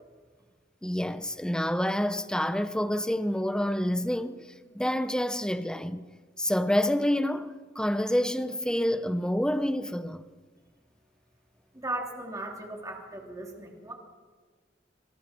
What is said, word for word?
Yes, now I have started focusing more on listening than just replying. Surprisingly, you know, conversation feel more meaningful now. That's the magic of active listening.